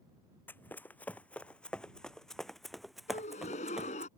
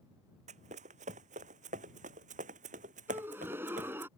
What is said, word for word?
(no speech)